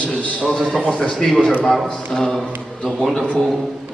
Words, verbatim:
Todos estamos testigos, hermanos. Uh, the wonderful